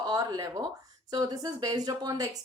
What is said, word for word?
or level. So this is based upon the